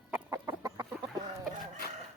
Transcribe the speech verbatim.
(no speech)